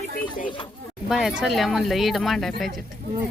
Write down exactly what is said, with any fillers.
बाया चालल्या म्हणलं ईड मांडाय पाहिजेत.